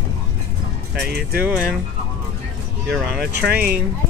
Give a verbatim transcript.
How you doing? You're on a train.